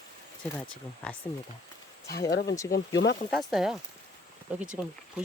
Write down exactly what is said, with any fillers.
제가 지금 왔습니다. 자, 여러분 지금 요만큼 땄어요. 여기 지금 보시